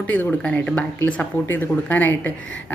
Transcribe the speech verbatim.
ചെയ്ത് കൊടുക്കാനായിട്ട്, ബാക്കിൽ സപ്പോർട്ട് ചെയ്ത് കൊടുക്കാനായിട്ട്